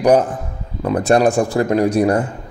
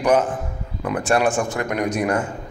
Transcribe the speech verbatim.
நம்ம சேனலை சப்ஸ்கிரைப் பண்ணி வச்சிங்கன்னா